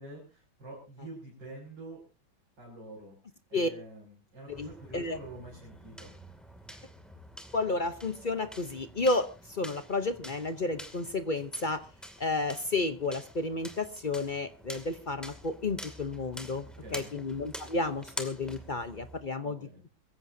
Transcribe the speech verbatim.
però io dipendo da loro. Sì. Ehm, è una cosa curiosa, non l'avevo mai sentita. Allora, funziona così. Io sono la project manager e di conseguenza, ehm, seguo la sperimentazione, ehm, del farmaco in tutto il mondo, okay, Okay, quindi non parliamo solo dell'Italia, parliamo di okay.